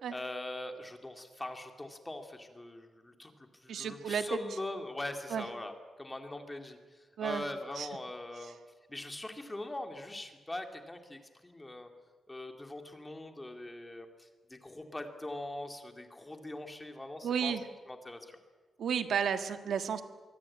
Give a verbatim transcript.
Ouais. Heu, je danse, enfin je danse pas en fait, je me le truc le plus Tu le secoues la tête. summum ouais c'est ça Ouais. voilà, comme un énorme PNJ. Ouais, Ouais, ouais. ouais vraiment, heu, mais je surkiffe le moment, mais juste je suis pas quelqu'un qui exprime, heu heu, devant tout le monde, heu, des des gros pas de danse, des gros déhanchés, vraiment c'est pas un truc Oui. qui m'intéresse, tu vois? Oui, pas la sen la sens